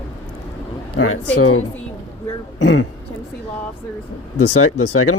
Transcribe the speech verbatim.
All right, so Tennessee, we're Tennessee law officers. The sec the second